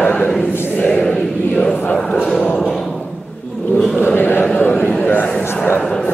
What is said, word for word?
del mistero di Dio fatto uomo, tutto nella tua vita è stato